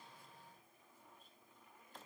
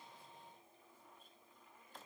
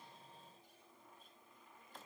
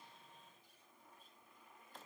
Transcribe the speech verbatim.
(no speech)